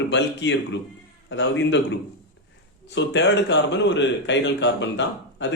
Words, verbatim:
பல்கியர் group, அதாவது இந்த group. So third carbon ஒரு கைரல் கார்பன் தான். அது